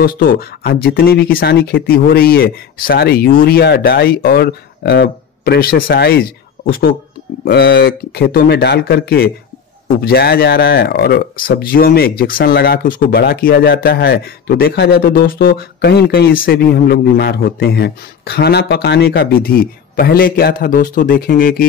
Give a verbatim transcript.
दोस्तों आज जितनी भी किसानी खेती हो रही है सारे यूरिया डाई और पेस्टिसाइड उसको खेतों में डाल करके उपजाया जा रहा है और सब्जियों में इंजेक्शन लगा के उसको बड़ा किया जाता है। तो देखा जाए तो दोस्तों कहीं न कहीं इससे भी हम लोग बीमार होते हैं। खाना पकाने का विधि पहले क्या था दोस्तों, देखेंगे कि